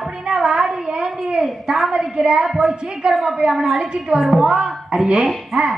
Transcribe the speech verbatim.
அப்படின்னா வாடி ஏண்டி தாமதிக்கிற? போய் சீக்கிரமா போய் அவனை அழிச்சிட்டு வருவோம். அடியே